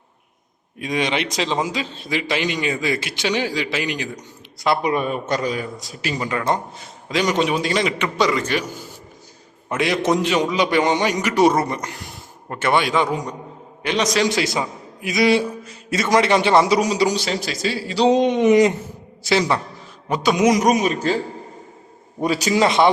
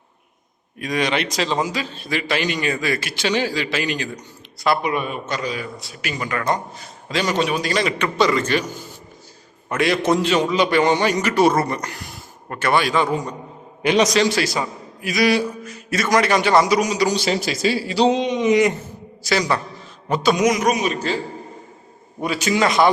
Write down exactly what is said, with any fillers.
இது ரைட் சைடில் வந்து இது டைனிங், இது கிச்சனு, இது டைனிங், இது சாப்பிட உட்கார செட்டிங் பண்ணுற இடம். அதே மாதிரி கொஞ்சம் வந்தீங்கன்னா இங்கே ட்ரிப்பர் இருக்குது. அப்படியே கொஞ்சம் உள்ளே போனோம்னா இங்கிட்டு ஒரு ரூமு. ஓகேவா, இதுதான் ரூமு. எல்லாம் சேம் சைஸ் தான். இது இதுக்கு முன்னாடி காமிச்சாலும் அந்த ரூம் இந்த ரூம் சேம் சைஸு, இதுவும் சேம் தான். மொத்தம் மூணு ரூம் இருக்குது. ஒரு சின்ன ஹால்